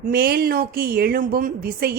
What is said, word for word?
மேல் நோக்கி எழும்பும் விசையை